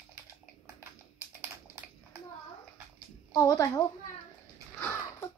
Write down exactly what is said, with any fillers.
Oh, what the hell?